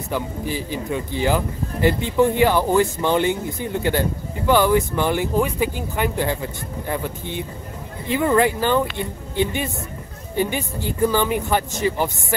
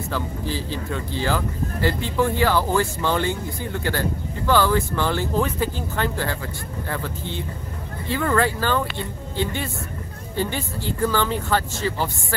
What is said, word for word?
in Turkey, yeah? And people here are always smiling. You see, look at that. People are always smiling, always taking time to have a have a tea. Even right now, in in this in this economic hardship of